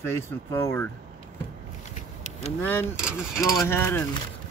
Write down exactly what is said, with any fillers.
facing forward. And then just go ahead and